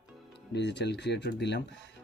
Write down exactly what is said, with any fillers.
Digital creator দিলাম।